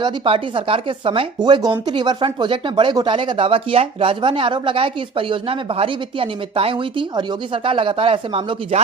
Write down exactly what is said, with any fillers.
Samajwadi party सरकार के समय हुए गोमती रिवर फ्रंट प्रोजेक्ट में बड़े घोटाले का दावा किया है। राजभर ने आरोप लगाया कि इस परियोजना में भारी वित्तीय अनियमितताएं हुई थी और योगी सरकार लगातार ऐसे मामलों की जांच